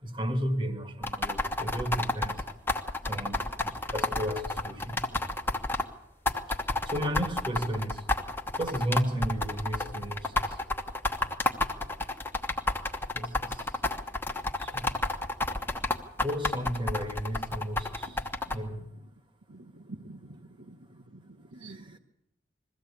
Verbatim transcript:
Es kann nur so gehen, ja schon. Also, wirklich nichts. Und das ist der Situation. So, my next question is, what is one thing you will miss the most? What is something that you miss the most?